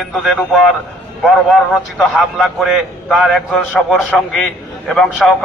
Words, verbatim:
হিন্দুদের উপর বর্বর রচিত হামলা করে তার একজন সফর সঙ্গী এবং